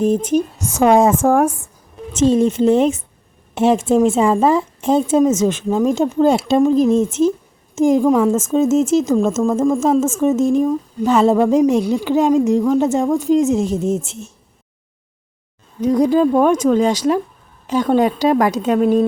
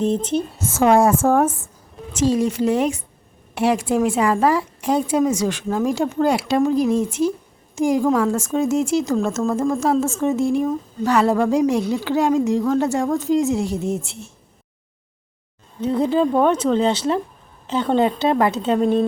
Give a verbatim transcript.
দিয়েছি soya sauce, chilli flakes, এক চামচ আদা, এক চামচ রসুন। আমি এটা পুরো একটা মুরগি নিয়েছি, তো এরকম আন্দাজ করে দিয়েছি, তোমরা তোমাদের মতো আন্দাজ করে দিয়ে নিও। ভালোভাবে ম্যারিনেট করে আমি দুই ঘন্টা যাবত ফ্রিজে রেখে দিয়েছি। দুই ঘন্টার পর চলে আসলাম। এখন একটা বাটিতে আমি নিয়ে